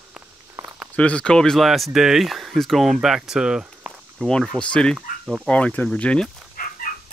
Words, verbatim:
So this is Kobe's last day. He's going back to the wonderful city of Arlington, Virginia.